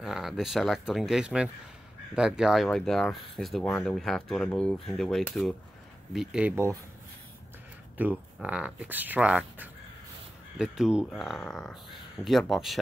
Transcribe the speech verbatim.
uh, the selector engagement. That guy right there is the one that we have to remove in the way to be able to uh, extract the two uh, gearbox